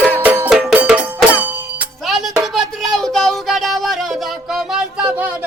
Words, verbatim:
चालत पत्र उदाऊ गडावर दाखव मालचा भान